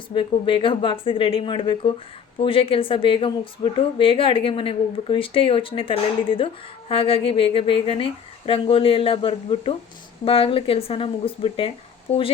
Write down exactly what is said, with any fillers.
ಬೇಕು, ಬೇಗ ಬಾಕ್ಸಿಗೆ ರೆಡಿ ಮಾಡಬೇಕು, ಪೂಜೆ ಕೆಲಸ ಬೇಗ ಮುಗಿಸ್ಬಿಟ್ಟು ಬೇಗ ಅಡುಗೆ ಮನೆಗೆ ಹೋಗ್ಬೇಕು, ಇಷ್ಟೇ ಯೋಚನೆ ತಲೆಯಲ್ಲಿದ್ದು. ಹಾಗಾಗಿ ಬೇಗ ಬೇಗನೆ ರಂಗೋಲಿ ಎಲ್ಲ ಬರೆದ್ಬಿಟ್ಟು ಬಾಗಿಲು ಕೆಲಸನ ಮುಗಿಸ್ಬಿಟ್ಟೆ. ಪೂಜೆ